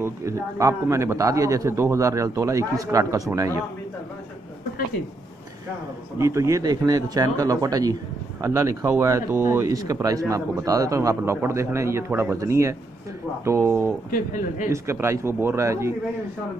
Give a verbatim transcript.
तो आपको मैंने बता दिया जैसे दो हज़ार रियाल तोला इक्कीस कैरेट का सोना है ये जी। तो ये देख लें एक चैन का लॉकेट है जी, अल्लाह लिखा हुआ है। तो इसके प्राइस मैं आपको बता देता हूँ, आप लॉकेट देख लें, ये थोड़ा वजनी है। तो इसके प्राइस वो बोल रहा है जी